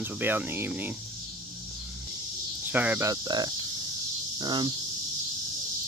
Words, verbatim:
will be out in the evening. Sorry about that. Um,